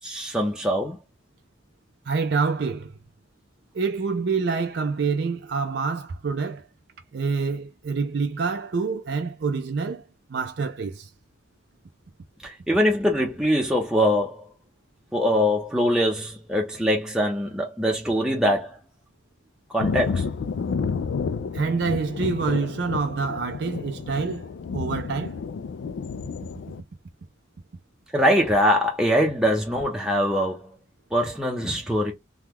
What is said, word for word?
Somehow, I doubt it. It would be like comparing a mass product, a replica, to an original masterpiece. even if the replays of uh, f- uh, flawless, its legs and the story that context. And the history evolution of the artist style over time. Right, uh, A I does not have a personal story.